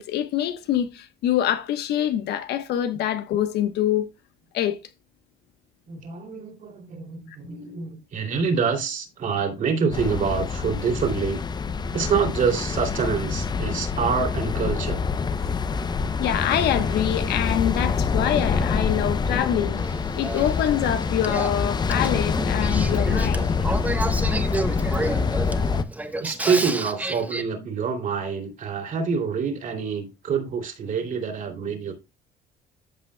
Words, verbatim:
It makes me you appreciate the effort that goes into it. It really does uh, make you think about food differently. It's not just sustenance, it's art and culture. Yeah, I agree, and that's why I, I love traveling. It opens up your palate and your mind. Only thing I've seen you do is great. Take a Speaking of opening up your mind, uh, have you read any good books lately that have made you